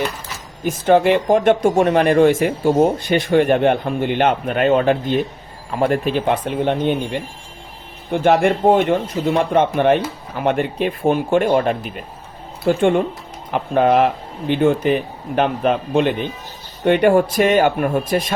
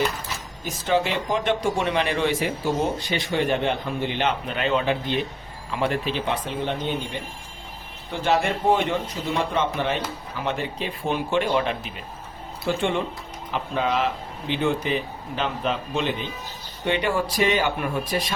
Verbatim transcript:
স্টকে পর্যাপ্ত পরিমাণে রয়েছে, তবুও শেষ হয়ে যাবে আলহামদুলিল্লাহ। আপনারাই অর্ডার দিয়ে আমাদের থেকে পার্সেলগুলো নিয়ে নেবেন। তো যাদের প্রয়োজন শুধুমাত্র আপনারাই আমাদেরকে ফোন করে অর্ডার দিবেন। তো চলুন আপনারা ভিডিওতে দামটা বলে দেই। তো এটা হচ্ছে আপনার হচ্ছে